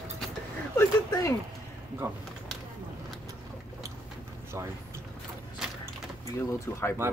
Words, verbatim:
Look at the thing. I'm coming. Sorry. You get a little too hype.